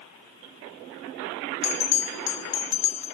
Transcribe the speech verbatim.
(no speech)